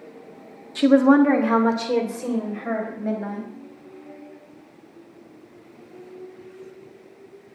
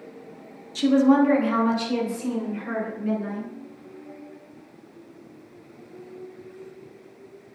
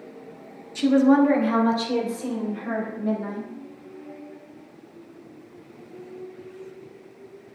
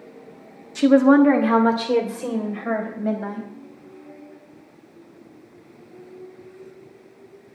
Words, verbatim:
She was wondering how much he had seen and heard at midnight.